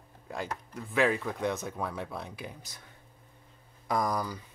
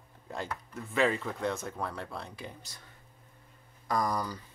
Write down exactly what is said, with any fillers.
I very quickly I was like, why am I buying games? Um,